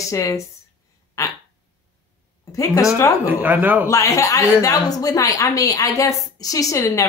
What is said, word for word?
just I, pick no, a struggle. I know. Like I, yeah. that was when I. I mean, I guess she should have never.